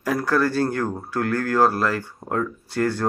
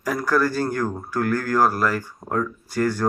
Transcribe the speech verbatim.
encouraging you to live your life or chase your